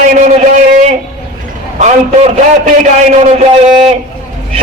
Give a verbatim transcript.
আইন অনুযায়ী, আন্তর্জাতিক আইন অনুযায়ী